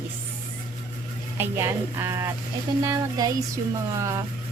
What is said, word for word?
Ayan, at ito na guys yung mga